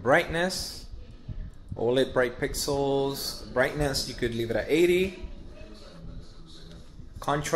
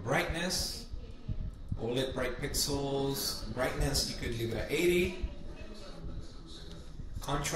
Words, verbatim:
Brightness, OLED bright pixels. Brightness, you could leave it at eighty. Contrast.